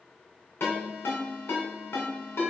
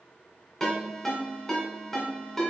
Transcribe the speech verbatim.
(no speech)